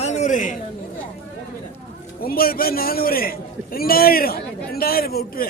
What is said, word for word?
நானூறு ஒன்பது பேர் நானூறு ரெண்டாயிரம் ரெண்டாயிரம் விட்டுரு